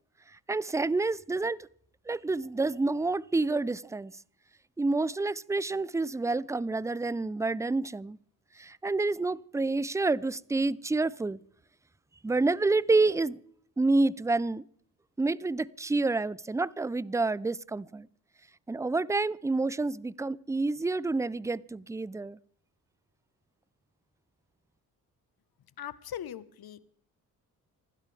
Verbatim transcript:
And sadness doesn't like does, does not trigger distance. Emotional expression feels welcome rather than burdensome, and there is no pressure to stay cheerful. Vulnerability is meet when meet with the care, I would say, not uh, with the discomfort. And over time emotions become easier to navigate together. Absolutely.